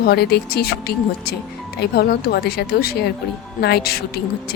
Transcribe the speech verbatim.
ঘরে দেখছি শুটিং হচ্ছে, তাই ভাবলাম তোমাদের সাথেও শেয়ার করি। নাইট শুটিং হচ্ছে।